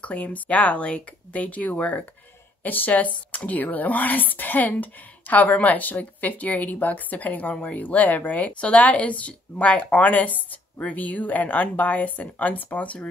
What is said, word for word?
claims, yeah, like they do work. It's just, do you really want to spend however much, like fifty or eighty bucks depending on where you live, right? So that is my honest review and unbiased and unsponsored